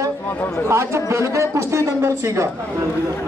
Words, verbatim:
ਅੱਜ ਦਿਲ ਦੇ ਕੁਸ਼ਤੀ ਦੰਗਲ ਸੀਗਾ।